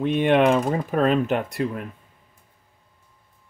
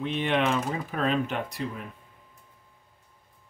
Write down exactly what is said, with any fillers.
we uh, we're going to put our M dot two in.